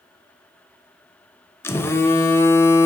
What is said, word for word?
(no speech)